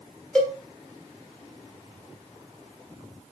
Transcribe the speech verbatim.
(no speech)